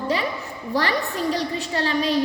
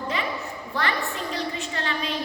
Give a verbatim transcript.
then one single crystal ame